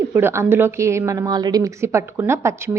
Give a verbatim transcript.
ఇప్పుడు అందులోకి మనం ఆల్రెడీ మిక్సీ పట్టుకున్న పచ్చిమిర్చి